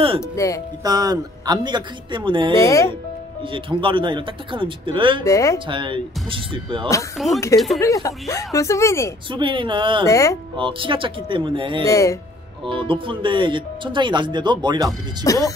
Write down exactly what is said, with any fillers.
네. 일단 앞니가 크기 때문에 네. 이제 견과류나 이런 딱딱한 음식들을 네. 잘 보실 수 있고요. 뭐 개소리야. 그럼 수빈이? 수빈이는 네. 어, 키가 작기 때문에 네. 어, 높은데 이제 천장이 낮은데도 머리를 안 부딪히고